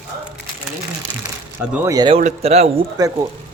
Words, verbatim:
ಅದು ಎರೆಹುಳದ ಥರ ಉಪ್ಪಬೇಕು.